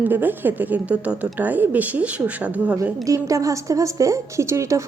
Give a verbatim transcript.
দেবে, খেতে কিন্তু ততটাই বেশি সুস্বাদু হবে। ডিমটা ভাজতে ভাজতে খিচুড়িটা